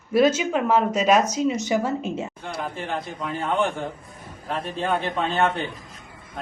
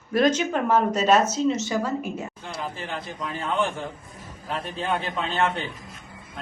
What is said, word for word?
વિરોચી Parmar Udayrajsinh news સેવન India. રાતે રાતે પાણી આવે છે, રાતે બે વાગે પાણી આપે